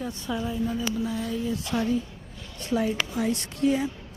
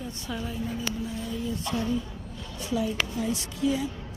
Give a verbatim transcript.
सारा इन्होंने बनाया। ये सारी स्लाइड आइस की है